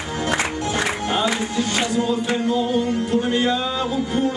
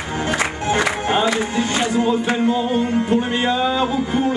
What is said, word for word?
Avec des phrases, on refait le monde pour le meilleur ou pour le